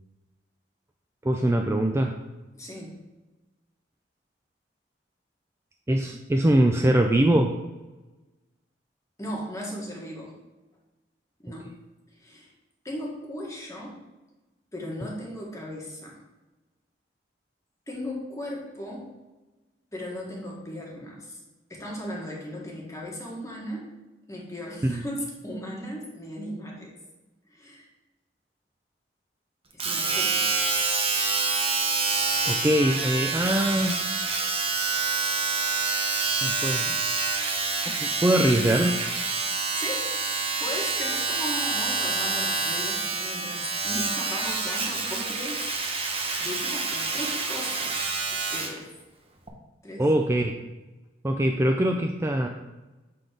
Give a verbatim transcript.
¿Puedo hacer una pregunta? Sí. ¿Es, ¿Es un ser vivo? No, no es un ser vivo. No. Ok. Tengo cuello, pero no tengo cabeza. Tengo cuerpo, pero no tengo piernas. Estamos hablando de que no tiene cabeza humana, ni piernas humanas, ni animales. Es un objeto. Ok, eh, ah. No puedo. ¿Puedo arriesgar? Sí, puedes ser como vamos hablando mientras vamos jugando porque decimos tres cosas. Tres. Ok, ok, pero creo que esta,